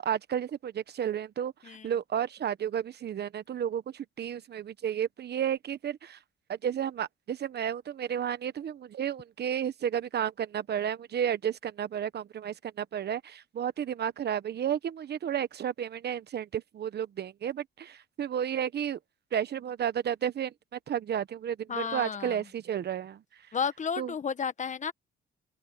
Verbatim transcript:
आजकल जैसे प्रोजेक्ट्स चल रहे हैं तो हम्म। लो और शादियों का भी सीजन है तो लोगों को छुट्टी उसमें भी चाहिए, पर ये है कि फिर जैसे हम जैसे मैं हूँ तो मेरे वहाँ नहीं है, तो फिर मुझे उनके हिस्से का भी काम करना पड़ रहा है, मुझे एडजस्ट करना पड़ रहा है, कॉम्प्रोमाइज करना पड़ रहा है। बहुत ही दिमाग खराब है। ये है कि मुझे थोड़ा एक्स्ट्रा पेमेंट या इंसेंटिव वो लोग देंगे, बट फिर वही है कि प्रेशर बहुत ज्यादा जाता है, फिर मैं थक जाती हूँ पूरे दिन भर, तो आजकल हाँ, ऐसे ही चल रहा है। वर्कलोड तो हो जाता है ना।